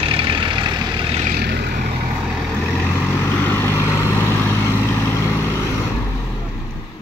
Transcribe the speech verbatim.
(no speech)